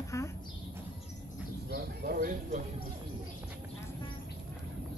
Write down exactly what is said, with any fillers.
Huh? It's very interesting to see.